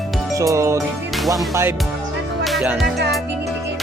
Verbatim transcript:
So, one point five. Yan.